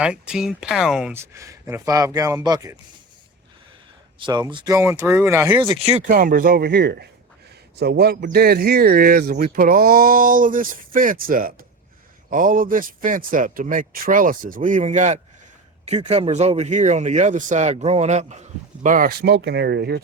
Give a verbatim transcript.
nineteen pounds in a five gallon bucket. So I'm just going through. Now here's the cucumbers over here. So what we did here is we put all of this fence up, all of this fence up to make trellises. We even got cucumbers over here on the other side growing up by our smoking area here.